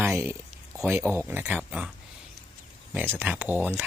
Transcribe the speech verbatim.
ได้คอยออกนะครับเนาะแม่สถาพร